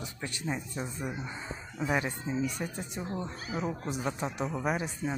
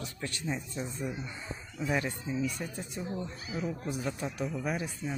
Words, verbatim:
Розпочнеться з вересня місяця цього року, з двадцятого вересня